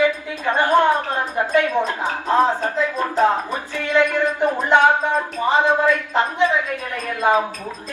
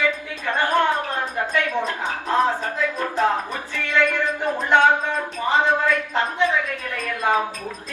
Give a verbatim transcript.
கனகாமரம் சட்டை போட்டான். சட்டை போட்டான். உச்சியில இருந்து உள்ளால் மாதவரை தங்க நகைகளை எல்லாம் பூட்டி